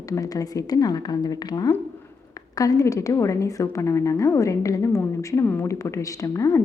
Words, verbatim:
கொத்தமல்லி தழை சேர்த்து நல்லா கலந்து விட்டுடலாம். கலந்து விட்டுட்டு உடனே சர்வ் பண்ண வேண்டாங்க. ஒரு ரெண்டுலேருந்து மூணு நிமிஷம் நம்ம மூடி போட்டு வச்சிட்டோம்னா